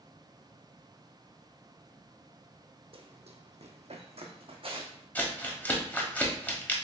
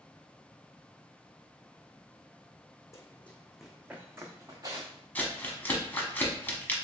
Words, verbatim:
(no speech)